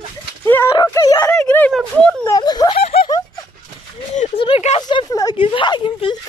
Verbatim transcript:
Jag råkade göra en grej med bollen. Så den kanske flög iväg en bit.